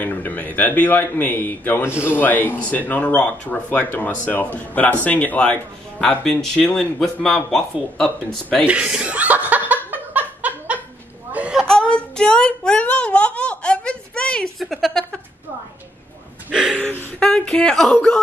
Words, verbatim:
random to me. That'd be like me going to the lake, sitting on a rock to reflect on myself, but I sing it like, I've been chilling with my waffle up in space. I was chilling with my waffle up in space. I can't, oh God.